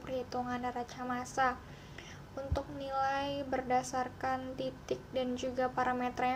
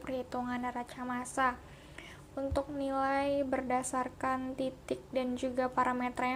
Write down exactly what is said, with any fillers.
perhitungan neraca massa. Untuk nilai berdasarkan titik dan juga parameternya